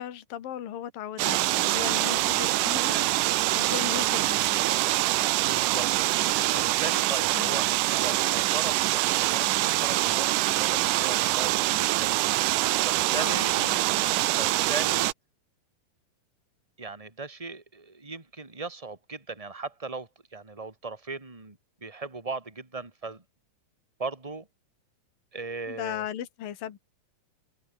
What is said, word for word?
غيّر طبعه اللي هو اتعوّد عليه، اللي هو بالضبط. فبالتالي طيب هو هو هو ضرب ضرب فبالتالي فبالتالي يعني ده شيء يمكن يصعب جدًا، يعني حتى لو ط يعني لو الطرفين بيحبّوا بعض جدًا، فبرضه آآ ده لسه هيسبب